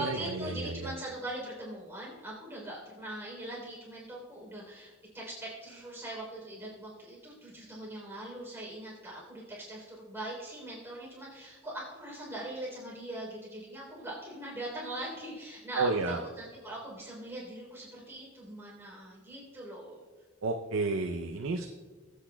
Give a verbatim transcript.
Waktu itu, jadi cuman satu kali pertemuan, aku udah nggak pernah ini lagi, itu mentorku udah di-teks-teks terus saya waktu itu, dan waktu itu tujuh tahun yang lalu saya ingat, Kak, aku di-teks-teks terus. Baik sih mentornya, cuman kok aku merasa nggak relate sama dia gitu, jadinya aku nggak pernah datang lagi. Nah, Oh aku ya, takut nanti kalau aku bisa melihat diriku seperti itu gimana, gitu loh. oke. Ini